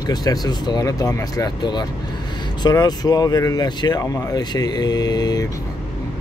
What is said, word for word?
göstərsiz ustalara daha məsləhətli olar. Sonra sual verirlər ki, amma şey, e,